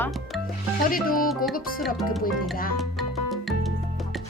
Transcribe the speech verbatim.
허리도 고급스럽게 보입니다.